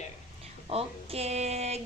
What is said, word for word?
Oke.